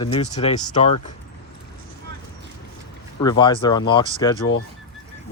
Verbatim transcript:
The news today, Stark revised their unlock schedule.